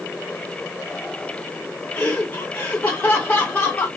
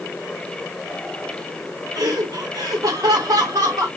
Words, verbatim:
(no speech)